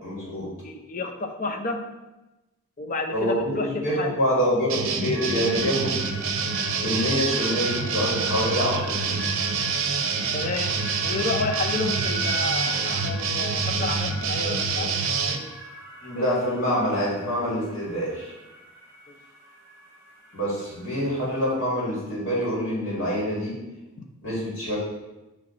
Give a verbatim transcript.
مضبوط. يخطف واحدة وبعد كده هو بتروح بيحكوا تتحل. بعض أو بيروح البيت يلاقيهم كمية كمية بتقعد حوالي عشرة. تمام. ويروحوا يحللوا في ال مثلا عملية العيار ولا لا في المعمل عادي في معمل الاستقبال، بس بيحللها في معمل الاستقبال يقول لي إن العينة دي نسبة شك